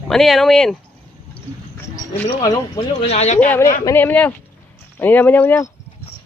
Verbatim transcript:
มานี่น้องมินนี่มันลูกอ่ะลูกมันลูกเลยนะยักษ์เนี่ยมานี่มานี่มาเร็วมานี่เร็วมาเร็วมาเร็ว